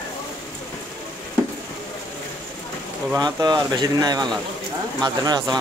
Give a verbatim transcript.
ওর বানা তো আর বেশি দিন নাই বাংলার মাছ ধরে আছে।